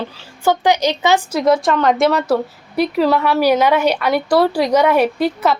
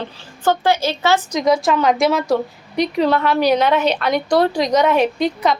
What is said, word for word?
फक्त एकाच ट्रिगरच्या माध्यमातून पीक विमा हा मिळणार आहे आणि तो ट्रिगर आहे पीक काप